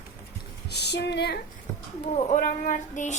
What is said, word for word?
Şimdi bu oranlar değişti.